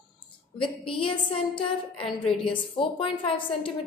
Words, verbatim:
With P S center and radius four point five centimeters.